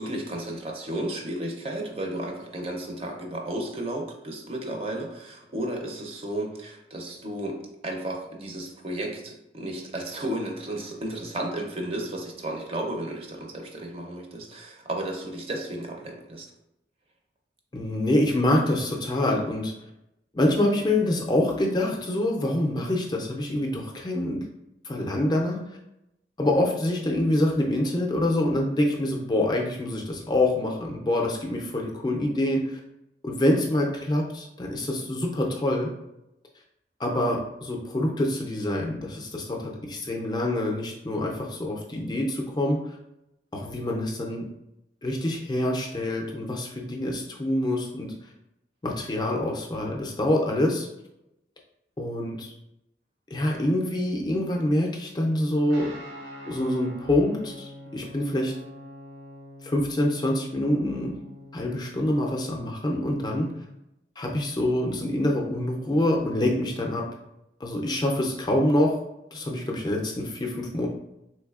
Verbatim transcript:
Wirklich Konzentrationsschwierigkeit, weil du einfach den ganzen Tag über ausgelaugt bist mittlerweile? Oder ist es so, dass du einfach dieses Projekt nicht als so uninteress interessant empfindest, was ich zwar nicht glaube, wenn du dich darin selbstständig machen möchtest, aber dass du dich deswegen ablenken lässt? Ne, ich mag das total und manchmal habe ich mir das auch gedacht so: „Warum mache ich das? Habe ich irgendwie doch kein Verlangen danach?“ Aber oft sehe ich dann irgendwie Sachen im Internet oder so und dann denke ich mir so: „Boah, eigentlich muss ich das auch machen. Boah, das gibt mir voll die coolen Ideen.“ Und wenn's mal klappt, dann ist das super toll, aber so Produkte zu designen, das ist das dauert halt extrem lange, nicht nur einfach so auf die Idee zu kommen, auch wie man das dann richtig herstellt und was für Dinge es tun muss und Materialauswahl, das dauert alles. Und ja, irgendwie irgendwann merke ich dann so so so 'n Punkt, ich bin vielleicht fünfzehn, zwanzig Minuten, halbe Stunde mal was am Machen und dann habe ich so so 'ne innere Unruhe und lenke mich dann ab. Also, ich schaffe es kaum noch, das habe ich, glaube ich, in den letzten vier, fünf Mo